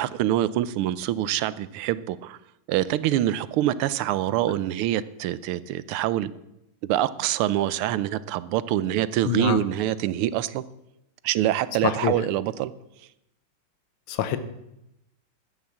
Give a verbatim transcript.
حق إن هو يكون في منصبه والشعب بيحبه، آآ تجد إن الحكومة تسعى وراءه إن هي ت ت ت تحاول بأقصى ما وسعها إن هي تهبّطه وإن هي تلغيه وإن نعم، هي تنهيه أصلًا، عشان لا حتى لا يتحول صحيح، إلى بطل؟ صحيح.